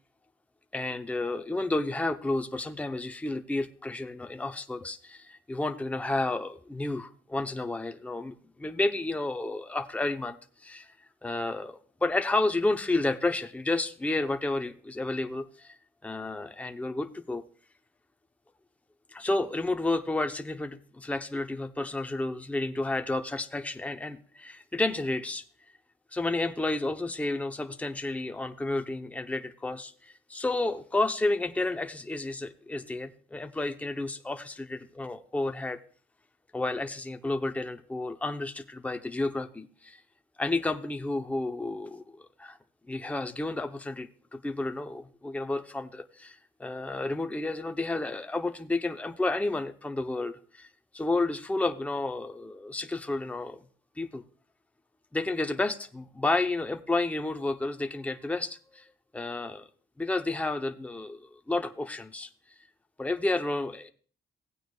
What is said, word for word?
And uh, even though you have clothes, but sometimes you feel the peer pressure, you know, in office works. You want to, you know, have new once in a while, you know, m- maybe, you know, after every month. uh, but at house you don't feel that pressure. You just wear whatever you, is available, uh, and you're good to go. So remote work provides significant flexibility for personal schedules, leading to higher job satisfaction and, and retention rates. So many employees also save, you know, substantially on commuting and related costs. So cost saving and talent access is is, is there. Employees can reduce office related uh, overhead while accessing a global talent pool unrestricted by the geography. Any company who who has given the opportunity to people, you know, who can work from the uh, remote areas, you know, they have the opportunity. They can employ anyone from the world. So world is full of, you know, skillful, you know, people. They can get the best by, you know, employing remote workers. They can get the best, uh, because they have the uh, lot of options. But if they are uh,